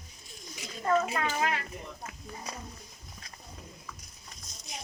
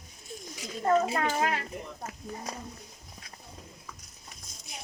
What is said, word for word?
โตมา